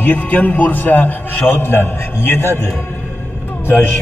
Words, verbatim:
Yetgan bo'lsa shodlan, yetadi.